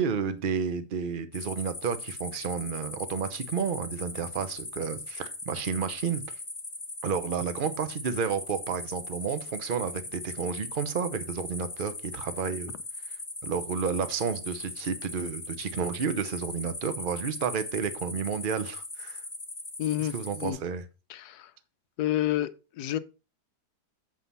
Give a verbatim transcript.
euh, des, des, des ordinateurs qui fonctionnent euh, automatiquement, hein, des interfaces que machine-machine. Alors, la, la grande partie des aéroports, par exemple, au monde, fonctionnent avec des technologies comme ça, avec des ordinateurs qui travaillent. euh, Alors, la- l'absence de ce type de, de technologie ou de ces ordinateurs va juste arrêter l'économie mondiale. Qu'est-ce que Mhm, vous en mhm. pensez? Euh, je